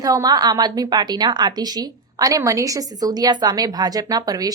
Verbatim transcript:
માં આમ આદમી પાર્ટીના આતિશી અને મનીષ સિસોદિયા સામે ભાજપના પ્રવેશ